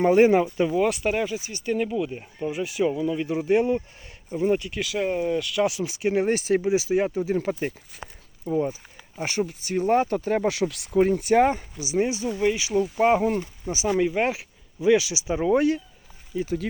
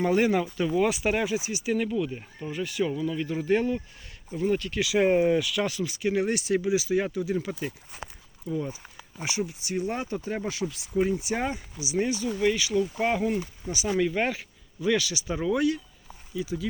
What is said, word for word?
Малина того старе вже цвісти не буде, то вже все, воно відродило, воно тільки ще з часом скине листя і буде стояти один патик. От. А щоб цвіла, то треба, щоб з корінця знизу вийшло в пагон на самий верх вище старої, і тоді